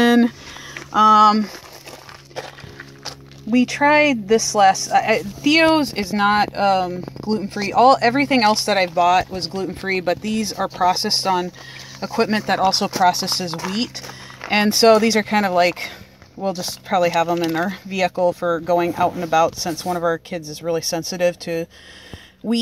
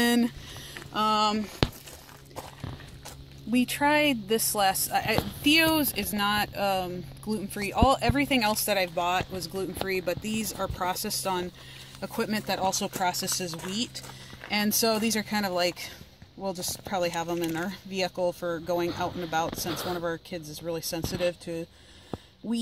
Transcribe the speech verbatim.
And um, we tried this last, uh, Theo's is not um, gluten-free. All everything else that I've bought was gluten-free, but these are processed on equipment that also processes wheat. And so these are kind of like, we'll just probably have them in our vehicle for going out and about, since one of our kids is really sensitive to